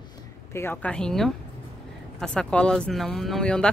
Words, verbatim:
Pegar o carrinho. As sacolas não, não iam dar